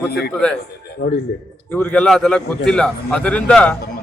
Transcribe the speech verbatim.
ಗೊತ್ತಿರ್ತದೆ, ಇವರಿಗೆಲ್ಲ ಅದೆಲ್ಲ ಗೊತ್ತಿಲ್ಲ. ಅದರಿಂದ